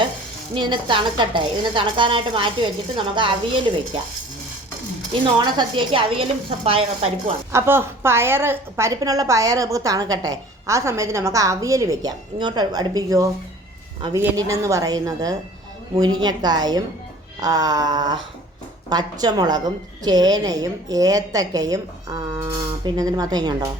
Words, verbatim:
ഇനി ഇതിനെ തണുക്കട്ടെ. ഇതിനെ തണുക്കാനായിട്ട് മാറ്റി വെച്ചിട്ട് നമുക്ക് അവിയൽ വെക്കാം. ഇന്ന് ഓണസദ്യയ്ക്ക് അവിയലും പരിപ്പുമാണ്. അപ്പോൾ പയർ പരിപ്പിനുള്ള പയർ നമുക്ക് തണുക്കട്ടെ. ആ സമയത്ത് നമുക്ക് അവിയൽ വെക്കാം. ഇങ്ങോട്ട് അടുപ്പിക്കുമോ? അവിയലിനെന്ന് പറയുന്നത് മുരിങ്ങക്കായും പച്ചമുളകും ചേനയും ഏത്തക്കയും പിന്നെ അതിന് മാത്രമേ ഉണ്ടോ